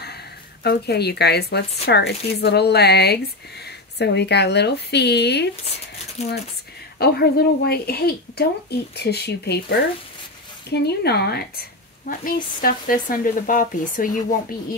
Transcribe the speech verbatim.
Okay, you guys, let's start at these little legs. So we got little feet. Let's, oh, her little white, hey, don't eat tissue paper. Can you not? Let me stuff this under the boppy so you won't be eating.